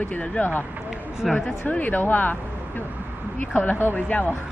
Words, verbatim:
会觉得热哈，如果在车里的话，就一口来喝一下吧。